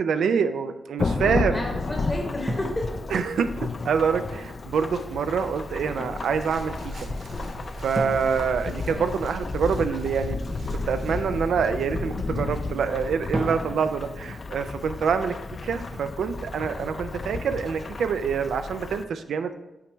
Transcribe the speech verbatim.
ده ليه ومش فاهم. عايز اقولك برضه في مره قلت ايه انا عايز اعمل كيكه، فدي كانت برضه من احلى التجارب اللي يعني كنت اتمنى ان انا يا ريتني ما كنت جربت. لا ايه اللي انا طلعته ده. فكنت بعمل الكيكه، فكنت انا انا كنت فاكر ان الكيكه ب... عشان بتنفش جامد